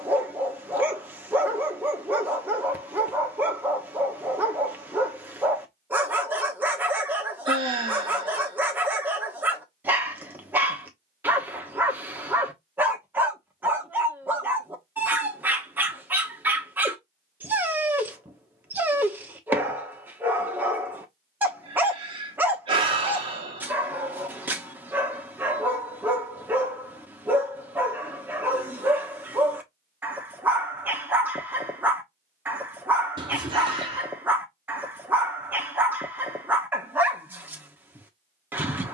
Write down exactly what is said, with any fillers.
(no speech)